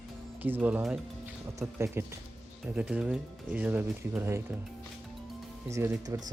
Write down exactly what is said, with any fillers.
কি বলা হয়, অর্থাৎ প্যাকেট। প্যাকেট হিসেবে এই জায়গায় বিক্রি করা হয়। এখানে এই জায়গায় দেখতে পাচ্ছেন